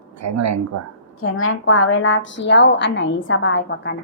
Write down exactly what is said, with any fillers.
แข็งแรงกว่าแข็งแรงกว่าเวลาเคี้ยวอันไหนสบายกว่ากัน